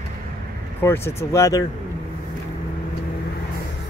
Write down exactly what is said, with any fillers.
Of course, it's a leather.